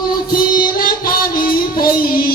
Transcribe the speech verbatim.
ચીર કાલી થઈ